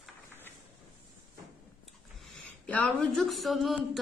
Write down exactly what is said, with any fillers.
Yavrucuk sonunda